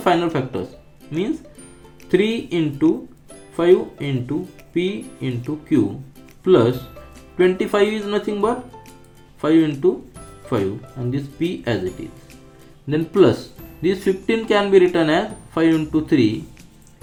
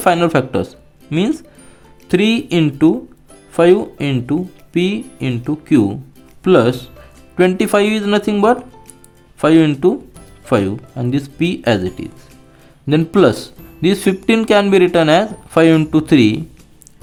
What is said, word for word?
final factors means three into five into P into Q plus twenty-five is nothing but five into five and this P as it is. Then plus this fifteen can be written as five into three